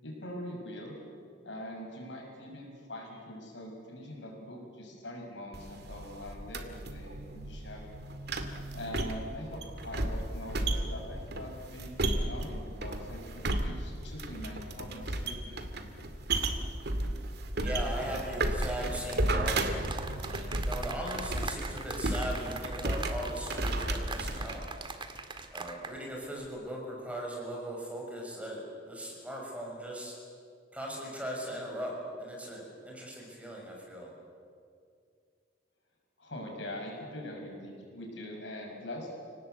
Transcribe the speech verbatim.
It probably will, and you might even find yourself finishing that book you started months ago, like later the in the shelf. And I love how novels that I cannot finish alone because they introduce too many moments quickly. Yeah, I have the exact same problem. You know, it honestly seems a bit sad when you think about all the stories I missed out. Uh, reading a physical book requires a level of focus that the smartphone just constantly tries to interrupt, and it's an interesting feeling, I feel. Oh yeah, I completely agree with with you. And plus,